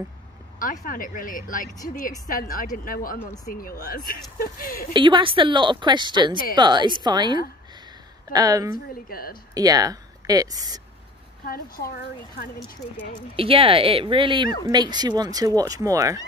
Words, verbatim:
I found it really, like, to the extent that I didn't know what a Monsignor was. You asked a lot of questions, but it's fine. Yeah. But um, it's really good. Yeah, it's... kind of horror-y, kind of intriguing. Yeah, it really makes you want to watch more.